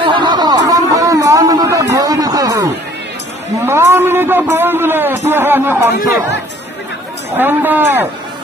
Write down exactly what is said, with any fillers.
ন মিনিটত ভৰি দিছে গৈ ন মিনিটত ভৰি দিলে এতিয়াহে আমি সন্তোষ সুন্দৰ